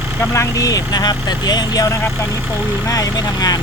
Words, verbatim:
กำลังดีนะครับแต่เสียอย่างเดียวนะครับตอนนี้โฟร์วิวหน้ายังไม่ทำงาน